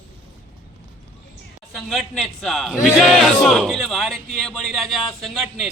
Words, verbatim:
संघटनेचा विजय असो. अखिल भारतीय बळीराजा संघटने